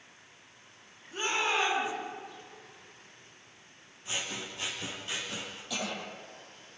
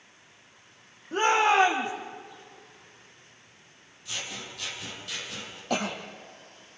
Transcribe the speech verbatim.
(no speech)